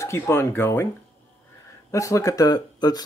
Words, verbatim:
Keep on going. Let's look at the let's